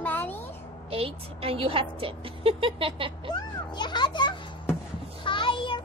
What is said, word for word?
Many? Eight, and you have ten. Yeah. You have to hire